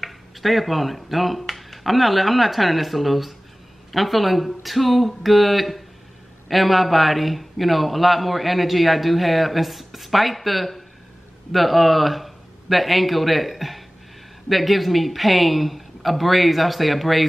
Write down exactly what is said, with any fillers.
Stay up on it. Don't. I'm not. I'm not turning this loose. I'm feeling too good in my body. You know, a lot more energy I do have, and despite the the uh the ankle that that gives me pain, a braise. I'll say a braise.